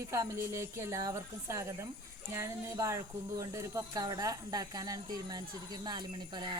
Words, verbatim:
ഈ ഫാമിലിയിലേക്ക് എല്ലാവർക്കും സ്വാഗതം. ഞാനിന്ന് വാഴക്കൂമ്പ് കൊണ്ട് ഒരു പക്കവട ഉണ്ടാക്കാനാണ് തീരുമാനിച്ചിരിക്കുന്നത്. നാല് മണി പലഹാരം.